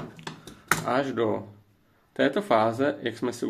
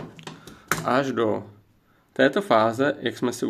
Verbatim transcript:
až do této fáze, jak jsme si